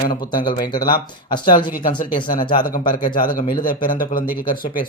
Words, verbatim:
புத்தகங்கள் வாங்கிடலாம். Astrological consultation, ஜாதகம் பார்க்க, ஜாதகம் எழுத, பிறந்த குழந்தைகள் கர்ஷ பேர்